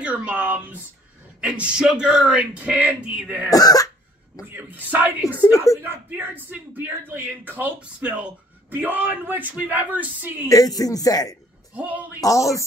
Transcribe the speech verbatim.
your moms and sugar and candy there. Exciting stuff. We got Beardson Beardley in Copesville, beyond which we've ever seen. It's insane. Holy